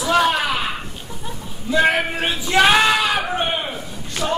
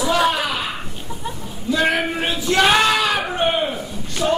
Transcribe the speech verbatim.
Même le diable